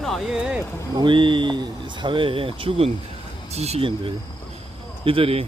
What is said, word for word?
우리 사회에 죽은 지식인들 이들이